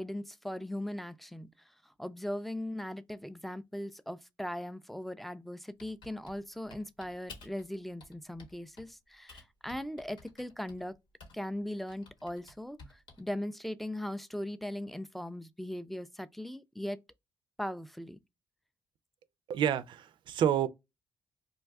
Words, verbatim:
guidance for human action. Observing narrative examples of triumph over adversity can also inspire resilience in some cases. And ethical conduct can be learnt also, demonstrating how storytelling informs behavior subtly yet powerfully. Yeah. So